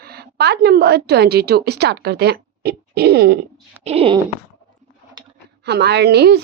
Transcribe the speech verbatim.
Part number twenty two start करते हैं। हमारा न्यूज़